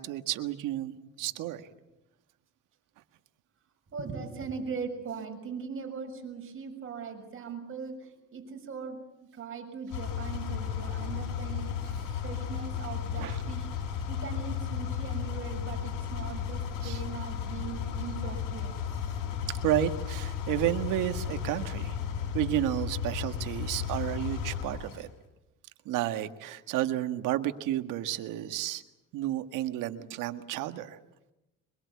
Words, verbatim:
to its original story. Oh, that's a great point. Thinking about sushi, for example, it's so tied to Japan culture and the fresh- freshness of the fish. You can eat sushi anywhere, but it's not the same as being in Tokyo. Right? Even with a country, regional specialties are a huge part of it. Like southern barbecue versus New England clam chowder.